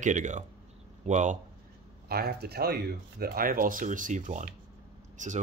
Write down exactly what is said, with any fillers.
decade ago. Well, I have to tell you that I have also received one. This is